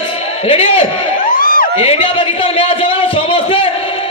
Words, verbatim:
ready এইটা বাকি তো ম্যাচ হবে না সমস্ত